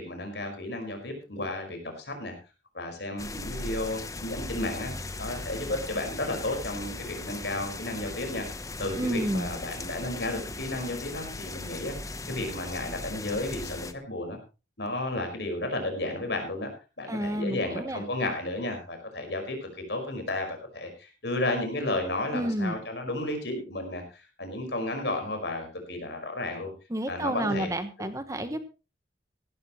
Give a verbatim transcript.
mà nâng cao kỹ năng giao tiếp qua việc đọc sách nè và xem những video hướng dẫn trên mạng á, nó sẽ giúp ích cho bạn rất là tốt trong cái việc nâng cao kỹ năng giao tiếp nha. Từ cái việc mà bạn đã nâng cao được cái kỹ năng giao tiếp đó thì mình nghĩ cái việc mà ngài đặt ranh giới vì sợ người khác buồn đó, nó là cái điều rất là đơn giản với bạn luôn đó. Bạn có thể À, dễ mình dàng hiểu mà nè. không có ngại nữa nha, và có thể giao tiếp cực kỳ tốt với người ta và có thể đưa ra những cái lời nói làm sao Ừm, cho nó đúng lý trí của mình nè, và những câu ngắn gọn thôi và cực kỳ là rõ ràng luôn. những cái À, nó câu vẫn nào nè thể bạn? Bạn có thể giúp